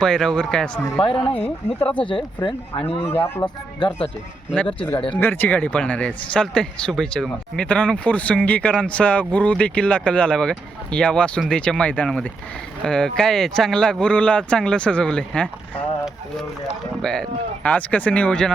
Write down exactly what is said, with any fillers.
पायरा वगैरे काय असणार? पायरा नाही, मित्राचाच आहे, फ्रेंड, आणि हे आपला घरचाच आहे, घरचीच गाडी आहे, घरची गाडी पळणार आहे. चालतंय, शुभेच्छा तुम्हाला मित्रांनो. फुरसुंगीकरांचा गुरु देखील दाखल झाला बघा या वासुंदेच्या मैदानामध्ये. काय चांगला गुरुला चांगलं सजवलंय हा? बर, आज कसं नियोजन